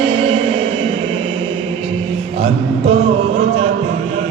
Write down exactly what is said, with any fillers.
আন্তর্জাতিক